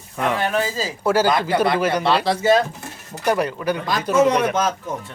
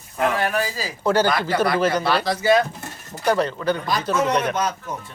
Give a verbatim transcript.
ওটার একটু ভিতরে ঢুকাই দেন ভাই মুক্তার ভাই, ওটার একটু ভিতরে ঢুকাই দেন।